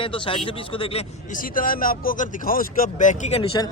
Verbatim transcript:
तो साइड से भी इसको देख लें। इसी तरह मैं आपको अगर दिखाऊं इसका बैक की कंडीशन,